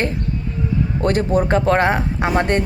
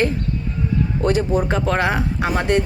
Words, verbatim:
ওই যে বোরকা পরা আমাদের